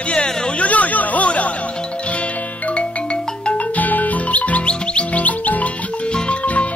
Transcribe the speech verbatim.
Tierra, uy, uy, uy, ahora.